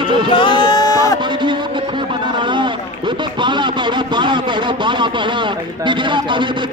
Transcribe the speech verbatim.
बारह बारह बारह बारह बारह